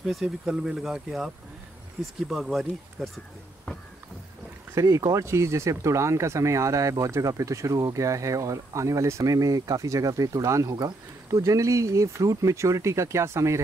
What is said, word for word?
इसमें से भी कलमे लगा के आप इसकी बागवानी कर सकते हैं। सर एक और चीज़, जैसे अब तुड़ान का समय आ रहा है, बहुत जगह पे तो शुरू हो गया है और आने वाले समय में काफ़ी जगह पे तुड़ान होगा, तो जनरली ये फ्रूट मैच्योरिटी का क्या समय